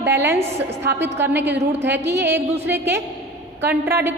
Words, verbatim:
balance स्थापित करने की ज़रूरत है कि ये एक दूसरे के कंट्राडिक्ट